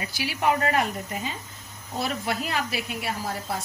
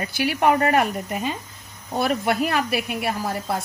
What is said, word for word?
chilli powder डाल देते हैं और वहीं आप देखेंगे हमारे पास